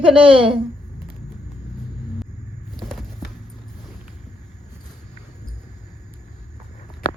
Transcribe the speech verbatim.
এখানে